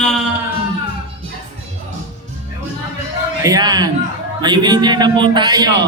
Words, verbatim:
Ayan, may winner na po tayo.